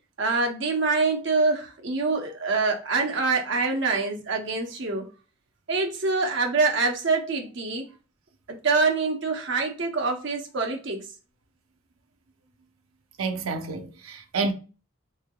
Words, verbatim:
Uh, they might uh, you uh, unionize against you. It's uh, abra- absurdity turn into high-tech office politics. Exactly. And